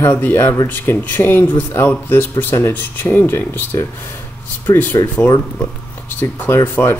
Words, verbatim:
how the average can change without this percentage changing. Just to, it's pretty straightforward, but just to clarify it